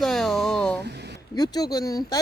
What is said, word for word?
있어요. 이쪽은